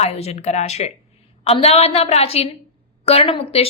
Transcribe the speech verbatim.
આયોજન કરાશે. અમદાવાદના પ્રાચીન કર્ણમુક્તેશ્વર